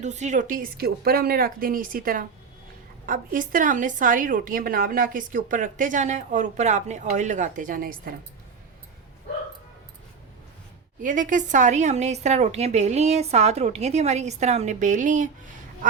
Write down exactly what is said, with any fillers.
दूसरी रोटी इसके ऊपर हमने रख देनी इसी तरह। अब इस तरह हमने सारी रोटियां बना बना के इसके ऊपर रखते जाना है और ऊपर आपने ऑयल लगाते जाना है इस तरह। ये देखें सारी हमने इस तरह रोटियां बेल ली हैं, सात रोटियां थी हमारी, इस तरह हमने बेल ली हैं।